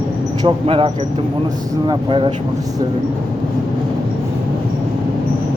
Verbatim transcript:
Çok merak ettim. Bunu sizinle paylaşmak istedim.